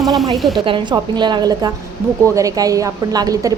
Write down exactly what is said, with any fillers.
मला माहीत होतं, कारण शॉपिंगला लागलं का भूक वगैरे काही आपण लागली तरी